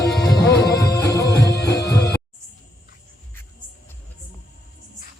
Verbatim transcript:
(no speech)